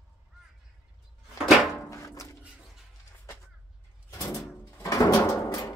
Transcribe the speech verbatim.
(no speech)